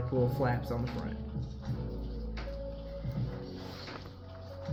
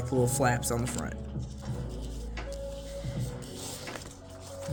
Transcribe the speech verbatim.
little flaps on the front.